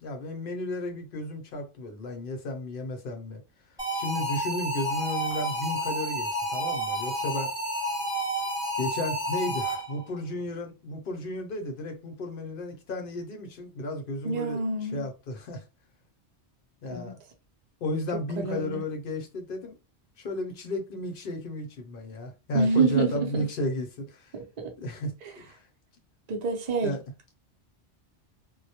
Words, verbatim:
Ya ben menülere bir gözüm çarptı böyle. Lan yesem mi yemesem mi? Şimdi düşündüm gözümün önünden bin kalori geçti, tamam mı? Yoksa ben geçen neydi? Whopper Junior'ın Whopper Junior'daydı. Direkt Whopper menüden iki tane yediğim için biraz gözüm Ya böyle şey yaptı. Ya evet. o yüzden Çok bin kalori kalorili. böyle geçti dedim. Şöyle bir çilekli milkshake'imi içeyim ben ya. Yani koca adam milkshake yesin. Bir de şey Ya,